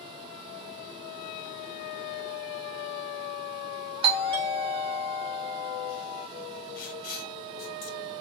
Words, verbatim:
(no speech)